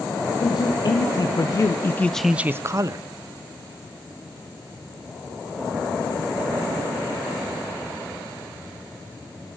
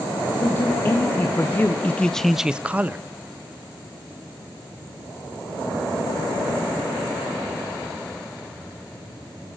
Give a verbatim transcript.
will do anything for you if you change his color.